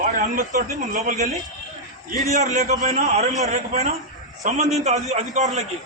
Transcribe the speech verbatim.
వారి అనుమతితోటి మనం లోపలికి వెళ్ళి ఈడీఆర్ లేకపోయినా ఆర్ఎంఆర్ లేకపోయినా సంబంధిత అధికారులకి